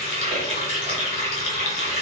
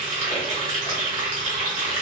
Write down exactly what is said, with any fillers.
(no speech)